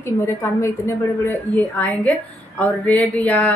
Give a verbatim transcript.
कि मेरे कान में इतने बड़े बड़े ये आएंगे और रेड या